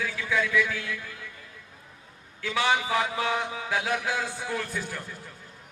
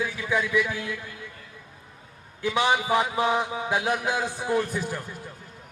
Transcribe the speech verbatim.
की प्यारी बेटी ईमान Fatima the learner school system.